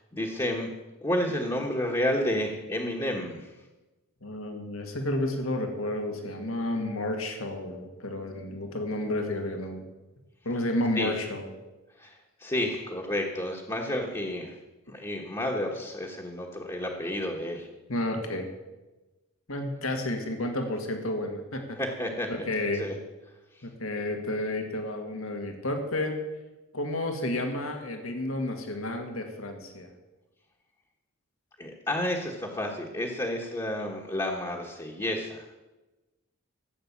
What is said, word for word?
Dice, ¿cuál es el nombre real de Eminem? Ah, ese creo que sí lo recuerdo, se llama Marshall, pero el otro nombre, fíjate que no. Creo que se llama Sí, Marshall. sí, correcto. Es Marshall y, y Mathers es el otro, el apellido de él. Ah, ok. Bueno, casi cincuenta por ciento buena. Ok, Sí. ok, te- ahí te va una de mi parte. ¿Cómo se llama el himno nacional de Francia? Eh, ah, esa está fácil. Esa es la, la Marsellesa.